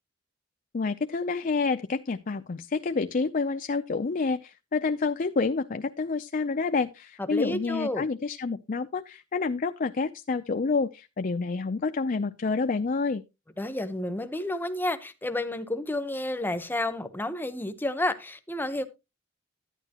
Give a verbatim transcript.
Ngoài kích thước đó ha, thì các nhà khoa học còn xét cái vị trí quay quanh sao chủ nè, và thành phần khí quyển và khoảng cách tới ngôi sao nữa đó bạn. Hợp Ví lý dụ á nha, có chứ. những cái sao mộc nóng á, nó nằm rất là các sao chủ luôn, và điều này không có trong hệ mặt trời đâu bạn ơi. Đó giờ thì mình mới biết luôn á nha, tại vì mình cũng chưa nghe là sao mộc nóng hay gì hết trơn á. Nhưng mà khi